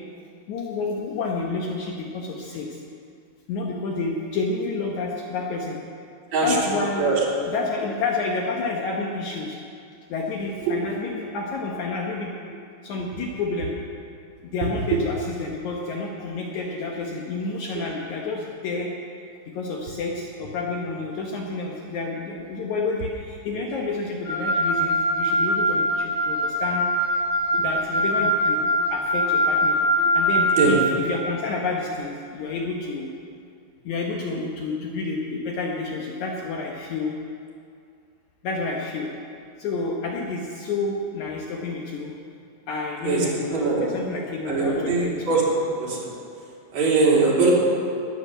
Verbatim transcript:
who, who, who are in a relationship because of sex, not because they genuinely love that, that person. That's That's true. why That's true. that's why that's why the partner is having issues, like maybe finance, maybe outside of finance, maybe some deep problem. They are not there to assist them because they are not connected to that person emotionally. They are just there because of sex or probably money or just something else. They are, they are, but if you if you enter a relationship for the right reasons, you should be able to, to understand that whatever you do affects your partner. And then if, if you are concerned about these things, you are able to you are able to, to, to build a, a better relationship. That's what I feel. That's what I feel. So I think it's so nice talking with you. I know Yes, there's, no, there's something that came I up I actually. really trust the person. I really, I'm gonna